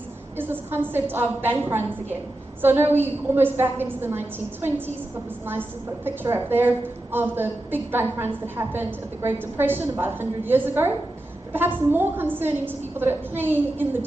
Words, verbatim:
is this concept of bank runs again. So I know we're almost back into the nineteen twenties, but this nice to put a picture up there of the big bank runs that happened at the Great Depression about one hundred years ago. But perhaps more concerning to people that are playing in the